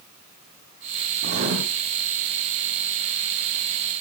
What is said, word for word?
(no speech)